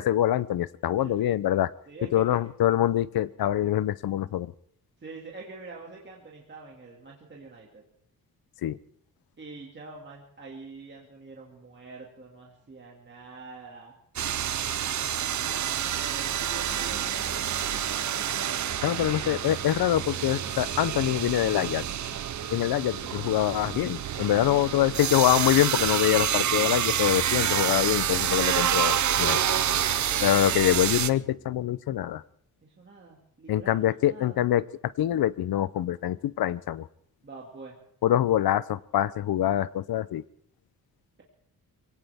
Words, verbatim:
ese gol, Anthony, se está jugando bien, ¿verdad? Sí, Y es todo, que, lo- todo el mundo dice que ahora mismo somos nosotros. sí, sí, es que mira, vos sabés que Anthony estaba en el Manchester United. Sí. Y chavo, man, ahí Anthony era un muerto, no hacía nada. Claro, pero no sé, es, es raro porque o sea, Anthony viene del Ajax. En el Ajax él jugaba bien. En verdad no te voy a decir que jugaba muy bien porque no veía los partidos del Ajax, pero decían que jugaba bien, entonces porque lo compró. Pero lo que llegó el United, chamo, no hizo nada. Eso nada, En cambio, literalmente aquí, en nada. cambio aquí, aquí en el Betis no, hombre, está en su prime, chamo. Va pues. Puros golazos, pases, jugadas, cosas así.